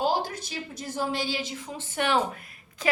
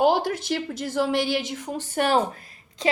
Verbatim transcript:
Outro tipo de isomeria de função, que